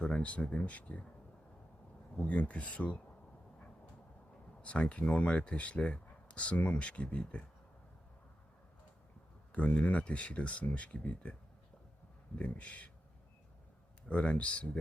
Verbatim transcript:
öğrencisine demiş ki bugünkü su sanki normal ateşle ısınmamış gibiydi. Gönlünün ateşiyle ısınmış gibiydi demiş. Öğrencisi de